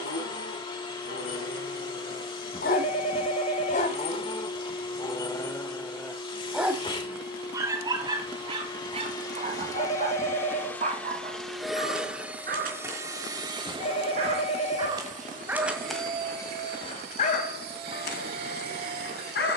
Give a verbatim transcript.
(no speech)